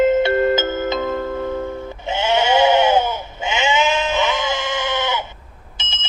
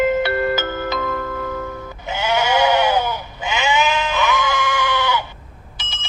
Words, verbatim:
(no speech)